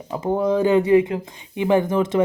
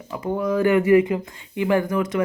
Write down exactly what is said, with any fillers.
അപ്പോൾ രവതി ചോദിക്കും ഈ മരുന്ന് കൊടുത്ത്